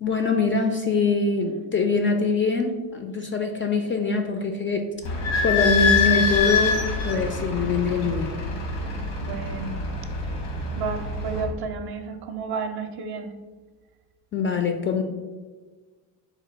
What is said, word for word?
Bueno, mira, si te viene a ti bien, tú sabes que a mí genial, porque es que con los niños y todo, pues sí, me viene muy bien. Pues vale, pues ya está, ya me dices cómo va el mes que viene. Vale, pues